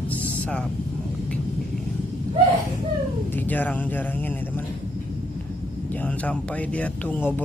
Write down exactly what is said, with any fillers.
Sap. Oke. Dijarang-jarangin ya teman. Jangan sampai dia tuh ngobrol